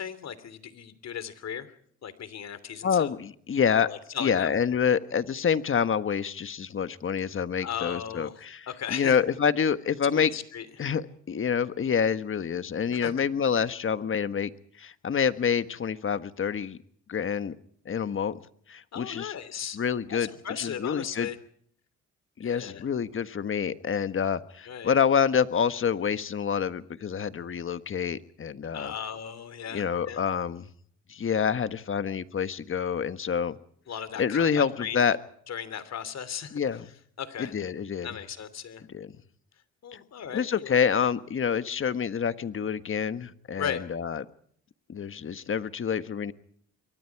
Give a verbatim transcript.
thing? Like, you do you do it as a career? Like, making N F Ts and stuff? Um, y Or, yeah, like, selling yeah, them? and, uh, at the same time, I waste just as much money as I make, though, so, Oh, you okay. know, if I do if I Two-way make street. you know yeah, it really is, and, you know, maybe my last job I may have make I may have made twenty-five to thirty grand in a month, Oh, which is nice. really That's good which is impressive, really good honestly. Yes, Yeah. really good for me, and, uh but Right. I wound up also wasting a lot of it because I had to relocate and, uh, Oh, you yeah, know, yeah. um yeah, I had to find a new place to go, and so A lot of that it really cut got helped with drained that. during that process? Yeah, it Okay. did, it That did, makes sense, yeah. it did. Well, But alright, it's you know okay, um, you know, it showed me that I can do it again, Right. and, uh, there's it's never too late for me